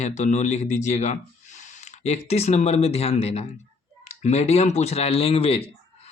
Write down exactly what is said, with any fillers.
है तो नो लिख दीजिएगा। इकतीस नंबर में ध्यान देना, मीडियम पूछ रहा है लैंग्वेज,